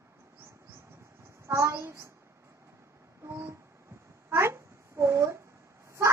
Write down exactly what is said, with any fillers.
five, two, and four.